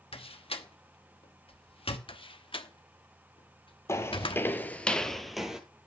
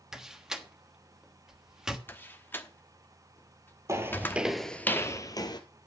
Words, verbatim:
(no speech)